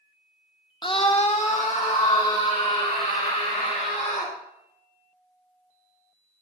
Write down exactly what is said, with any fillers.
(no speech)